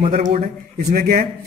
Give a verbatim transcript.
Motherboard है। इसमें क्या है,